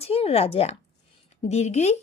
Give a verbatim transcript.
গাছের রাজা। দীর্ঘই